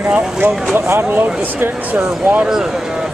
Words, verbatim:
Out, load, how to load the sticks or water.